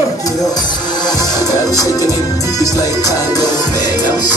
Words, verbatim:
Got chicken in, it's like Congo, man, I'm